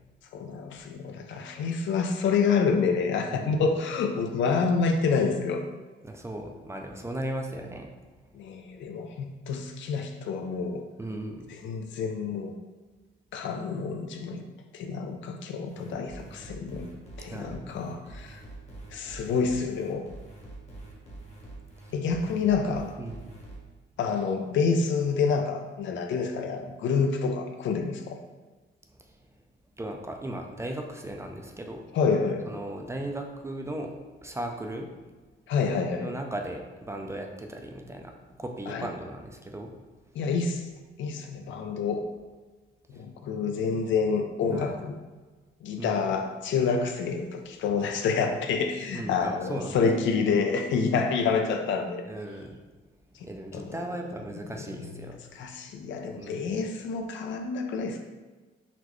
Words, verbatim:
そうなんすよ。だからフェスはそれがあるんでね、あの、僕もあんま行ってないんですよ。あ、そう、まあでもそうなりますよね。ねえ、でもほんと好きな人はもう、うん。全然もう、観音寺も行って、なんか京都大作戦も行って、なんか、すごいっすよ、でも。え、逆になんか、うん、あの、ベースでなんか、ななんていうんですかね、グループとか組んでるんですか？となんか今大学生なんですけど、はいはい、その大学のサークルの中でバンドやってたりみたいなコピーバンドなんですけど、はい、いやいいっすいいっすねバンド。僕全然音楽、ギター中学生の時友達とやって、うん、あの そ, それきりでやめちゃったんで、うん、でもギターはやっぱ難しいですよ。難しい。いやでもベースも変わんなくないですか？